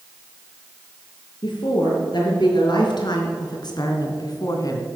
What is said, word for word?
Before, there had been a lifetime of experiment before him.